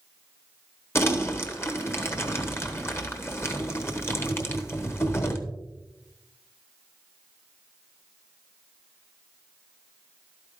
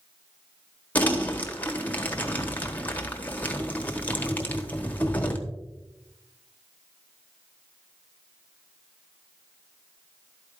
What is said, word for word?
(no speech)